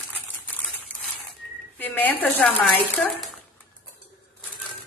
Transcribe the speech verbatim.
Pimenta jamaica.